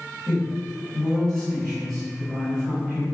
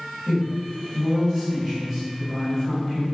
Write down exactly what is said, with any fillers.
kaip moral distinctions derived from pure